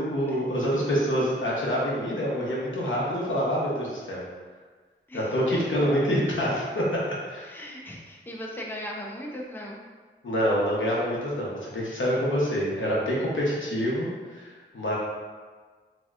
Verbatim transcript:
O as outras pessoas atiravam em mim, né, eu morria muito rápido, eu falava: "Ah, meu Deus do céu, já tô aqui ficando muito irritado". E você ganhava muitas, não? Não, não ganhava muitas não, vou ser bem sincero com você. Era bem competitivo, mas